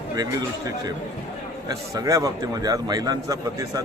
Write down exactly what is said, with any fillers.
वेगळी दृष्टी ठेवली. या सगळ्या बाबतीमध्ये आज महिलांचा प्रतिसाद